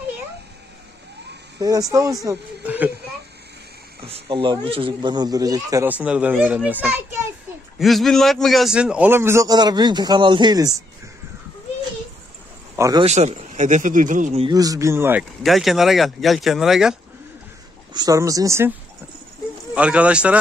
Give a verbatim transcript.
Sen hasta mısın? Allah bu çocuk beni öldürecek. Terası nereden öğreniyorsun? yüz bin like mı gelsin? Oğlum biz o kadar büyük bir kanal değiliz. Arkadaşlar hedefi duydunuz mu? yüz bin like. Gel kenara gel. Gel kenara gel. Kuşlarımız insin. Arkadaşlara